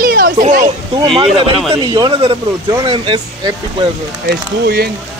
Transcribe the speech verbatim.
Tuvo, tuvo más de veinte millones de reproducciones, es épico eso. Estudien.